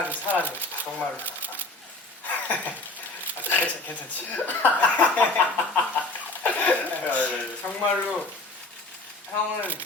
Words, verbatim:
사람이 정말로. 아, 괜찮, 괜찮지? 정말로 형은